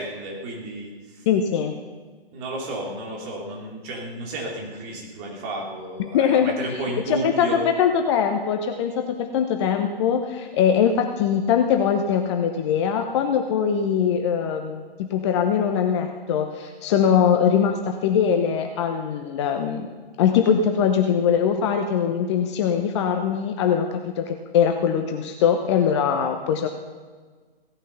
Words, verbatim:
Dipende, quindi Sì, sì. non lo so, non lo so, non cioè non sei andata in crisi prima di farlo, a a mettere un po' in Ci ho pensato per dubbio? tanto tempo, ci ho pensato per tanto tempo e e infatti tante volte ho cambiato idea. Quando poi, uhm, tipo per almeno un annetto sono rimasta fedele al mhmm, al tipo di tatuaggio che mi volevo fare, che avevo intenzione di farmi, allora ho capito che era quello giusto e allora poi so